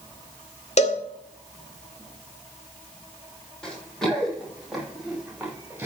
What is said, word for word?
(no speech)